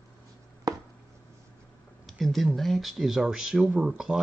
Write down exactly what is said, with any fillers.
And then next is our silver cloth.